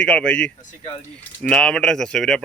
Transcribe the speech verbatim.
ਸਤਿ ਸ਼੍ਰੀ ਅਕਾਲ ਬਾਈ ਜੀ। ਸਤਿ ਸ਼੍ਰੀ ਅਕਾਲ ਜੀ। ਨਾਮ ਐਡਰੈਸ ਦੱਸੋ ਵੀਰੇ।